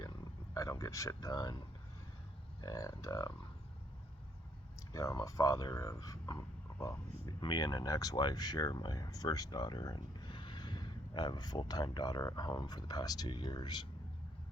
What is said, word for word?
and I don't get shit done. And um, you know, I'm a father of, um, well, me and an ex-wife share my first daughter, and I have a full-time daughter at home for the past two years.